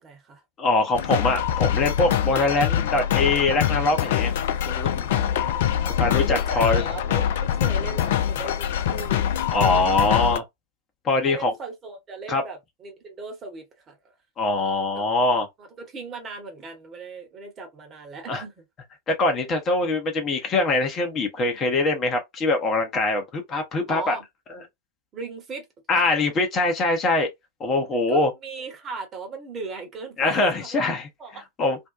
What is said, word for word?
ไหนคะอ๋อของผมอ่ะผมเล่นพวก Borderlands ดอท เอ Ragnarok อย่างเงี้ยมารู้จักพออ๋อพอดีของคอนโซลจะเล่นแบบ Nintendo Switch ค่ะอ๋อก็ทิ้งมานานเหมือนกันไม่ได้ไม่ได้จับมานานแล้วแต่ก่อน Nintendo มันจะมีเครื่องอะไรนะเครื่องบีบเคยเคยได้เล่นไหมครับที่แบบออกกำลังกายแบบพึบพับพึบพับอ่ะ Ring Fit อ่า Ring Fit ใช่ๆๆโอ้โหมีค่ะแต่ว่ามันเหนื่อยเกินไปใช่ผม